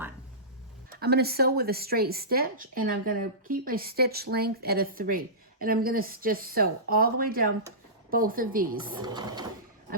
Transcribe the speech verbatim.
I'm going to sew with a straight stitch, and I'm going to keep my stitch length at a three. And I'm going to just sew all the way down both of these.